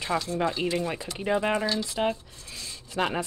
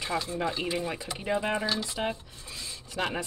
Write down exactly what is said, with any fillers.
talking about eating like cookie dough batter and stuff. It's not necessarily